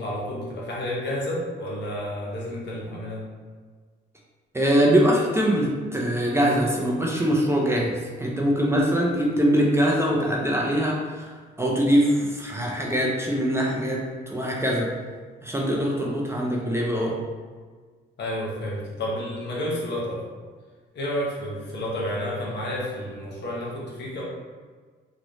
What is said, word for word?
على طول بتبقى في حاجات جاهزة والّا لازم أنت اللي تعملها؟ آآ بيبقى في template جاهزة، بس ما بيبقاش في مشروع جاهز، يعني أنت ممكن مثلًا تجيب template جاهزة وتعدِّل عليها أو تضيف ح حاجات، تشيل منها حاجات وهكذا، عشان تقدر تربطها عندك بالAPI. أيوه فهمت. طب المجال flutter إيه رأيك في الflutter؟ يعني أنا كان معايا في المشروع اللي أنا كنت فيه ك